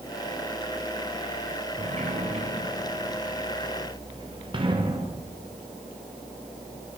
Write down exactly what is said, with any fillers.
(no speech)